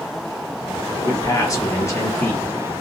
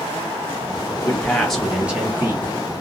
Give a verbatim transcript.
Good pass within ten feet.